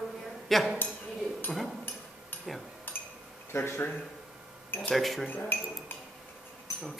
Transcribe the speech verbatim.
Yeah. You do? Mm-hmm. Yeah. Texturing? Texturing. Okay.